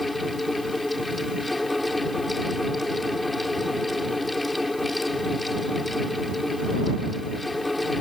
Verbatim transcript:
(no speech)